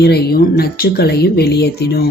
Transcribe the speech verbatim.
நீரையும் நச்சுக்களையும் வெளியேற்றிடும்.